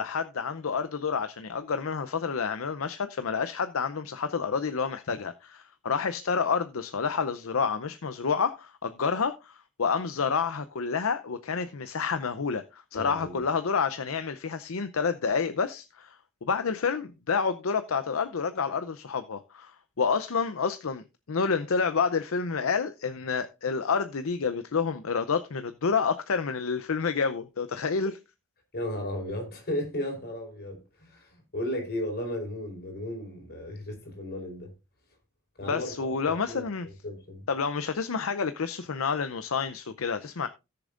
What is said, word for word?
حد عنده ارض ذرة عشان يأجر منها الفترة اللي هيعملوا المشهد، فما لقاش حد عنده مساحات الاراضي اللي هو محتاجها، راح اشترى ارض صالحة للزراعة مش مزروعة، اجرها وقام زرعها كلها، وكانت مساحة مهولة، زرعها مم. كلها ذرة عشان يعمل فيها سين ثلاث دقايق بس. وبعد الفيلم باعوا الذرة بتاعت الارض ورجع الارض لصحابها. واصلا اصلا نولان طلع بعد الفيلم قال ان الارض دي جابت لهم ايرادات من الذرة اكتر من اللي الفيلم جابه، انت متخيل؟ يا نهار ابيض يا نهار ابيض. بقول لك ايه، والله مجنون مجنون آه، كريستوفر نولان ده. كان عمل بس افلام ولو كتير كده في مثلا، الانسبشن. طب لو مش هتسمع حاجة لكريستوفر نولان وساينس وكده، هتسمع